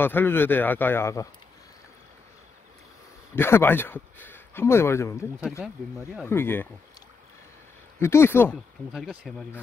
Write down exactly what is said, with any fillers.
아, 살려줘야 돼. 아가야 아가. 야 많이 잡. 한 번에 많이 잡는데? 동사리가 몇 마리야? 이게 또 있어. 동사리가 세 마리나.